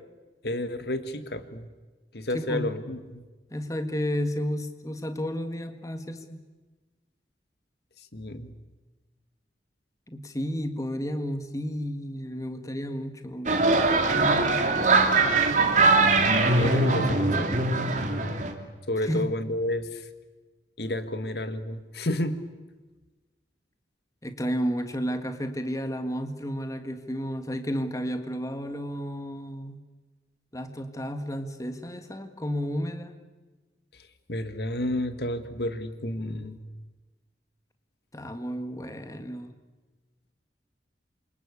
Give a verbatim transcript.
es re chica, po. Sí, Quizás sea pues, lo mismo. esa que se us- usa todos los días para hacerse. Sí. Sí, podríamos, sí, me gustaría mucho. Sobre todo cuando es ir a comer algo. Extraño mucho la cafetería, la Monstrum a la que fuimos. Ahí que nunca había probado los... las tostadas francesas, esas, como húmedas. ¿Verdad? Estaba súper rico. Estaba muy bueno.